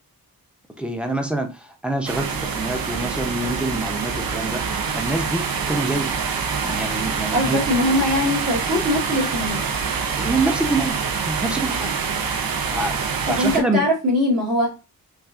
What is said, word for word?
أوكي، يعني مثلًا أنا شغّال في التقنيات ومثلًا ينزل المعلومات والكلام ده، فالناس دي كانوا زيي، يعني يعني قصدك الناس إن هُم يعني شاركوك نفس الاهتمامات. من نفس اهتمامي، نفس كل حاجة. ع طب فعشان وأنت كده م بتعرف منين؟ ما هو